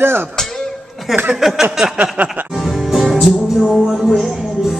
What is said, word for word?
up. Don't know what we're headed